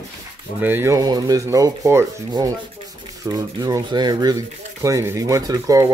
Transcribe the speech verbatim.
I mean, you don't want to miss no parts. You want to, you know what I'm saying, really clean it. He went to the car wash.